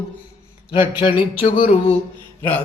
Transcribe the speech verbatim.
రక్షణిచ్చు గురువు